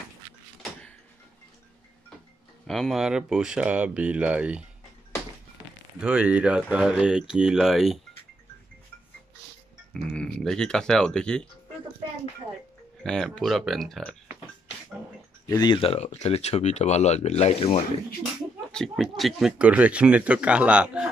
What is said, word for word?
আমার পোষা বিলাই ধইরা তারে কিলাই। হুম দেখি কাছে আও দেখি। হ্যাঁ পুরা প্যান্থার। এদিকে দাঁড়াও তাহলে ছবিটা ভালো আসবে লাইটের মধ্যে চিকমিক চিকমিক করবে, কেমনি তো কালা।